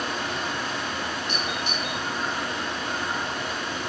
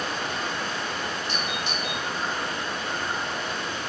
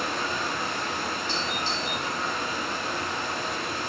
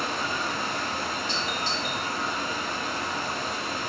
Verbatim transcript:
(no speech)